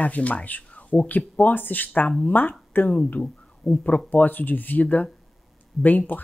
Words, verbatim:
serve mais, ou que possa estar matando um propósito de vida bem importante.